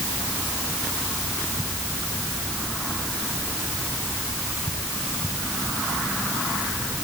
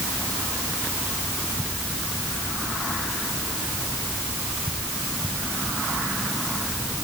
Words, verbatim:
(no speech)